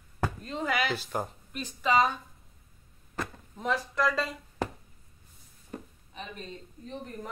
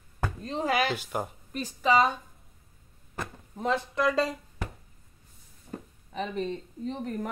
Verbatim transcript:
you है पिस्ता, पिस्ता, मस्टर्ड, और भी यू भी